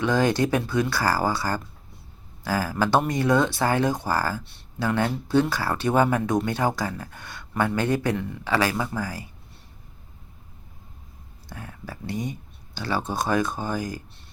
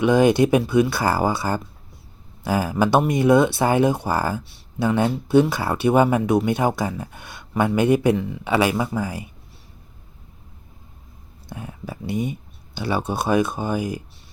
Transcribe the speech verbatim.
เลยที่เป็นพื้นขาวอะครับอ่ามันต้องมีเลอะซ้ายเลอะขวาดังนั้นพื้นขาวที่ว่ามันดูไม่เท่ากันอ่ะมันไม่ได้เป็นอะไรมากมายอ่าแบบนี้แล้วเราก็ค่อยๆ